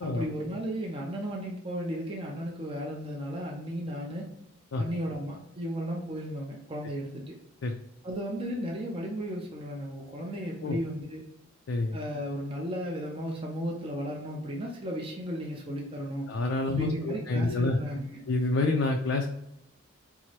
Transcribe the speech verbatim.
அப்படி ம். ஒரு நாளு எங்க அண்ணனும், அண்ணியும் போ வேண்டியதுக்கு எங்க அண்ணனுக்கு வேலை இருந்ததுனால, அண்ணி, நானு, ஆ. அண்ணியோட அம்மா இவங்கலாம் போயிருந்தோங்க, குழந்தைய எடுத்துட்டு. சரி. அது வந்து நெறைய வழிமுறைகள் சொல்றாங்க. உங்க குழந்தைய எப்படி ஓ! வந்து சரி. அ ஒரு நல்ல விதமா சமூகத்தில வளரணும் அப்படின்னா, சில விஷயங்கள் நீங்க சொல்லி தரணும். இப்ப தாராளமா எங்க மாரி சொல்லுங்க. கிளாஸ் எனக்கு ஆனா, எடுக்குறாங்க. இது மாரி நான் கிளாஸ்